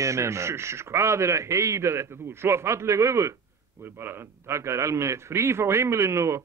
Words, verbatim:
Hvað er að heyra þetta, þú er svo falleg augu. Þú er bara að taka þér almennilegt frí frá heimilinu og